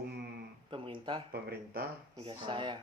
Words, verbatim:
pemerintah pemerintah tugas saya